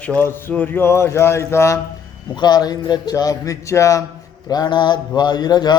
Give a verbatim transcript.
सूर्यो जायता मुखार इंद्रच्चाग्निच्च प्राणाद्वायुरजा